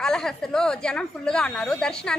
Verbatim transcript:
కాళహస్తిలో జనం ఫుల్గా ఉన్నారు. దర్శనానికి